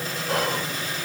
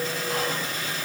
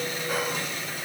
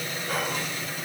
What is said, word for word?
(no speech)